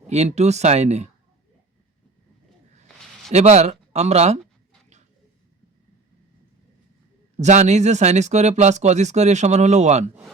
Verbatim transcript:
Into sign এ। এবার আমরা জানি যে সাইন স্কোয়ার এ প্লাস কজ স্কোয়ার এ সমান হলো ওয়ান।